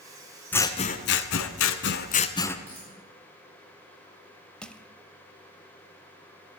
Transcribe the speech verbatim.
(no speech)